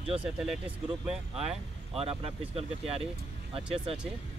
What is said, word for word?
जो athletics group में आएँ और अपना फिजिकल की तैयारी अच्छे से अच्छे